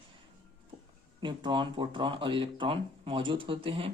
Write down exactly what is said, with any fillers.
Neutron, proton और electron मौजूद होते हैं।